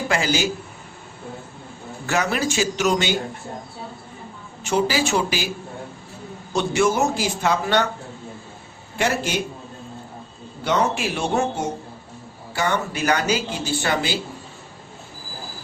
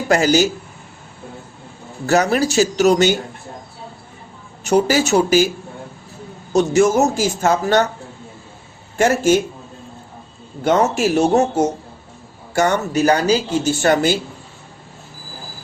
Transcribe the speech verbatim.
पहले ग्रामीण क्षेत्रों में छोटे छोटे उद्योगों की स्थापना करके गांव के लोगों को काम दिलाने की दिशा में